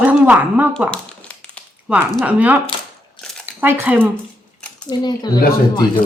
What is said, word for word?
ทางหวานมากกว่าหวานแบบนี้ไส้เค็มไม่แน่ใจเลย